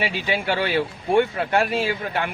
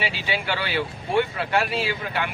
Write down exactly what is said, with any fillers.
detain કરો એવું કોઈ પ્રકારની એ કામ